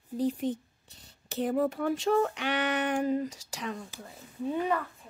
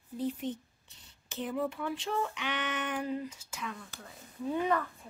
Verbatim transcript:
leafy camo poncho and Talonflame. Nothing.